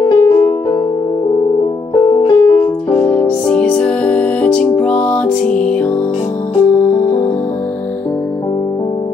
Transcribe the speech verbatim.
(no speech)